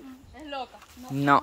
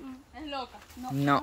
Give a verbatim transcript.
Es loca. No. no.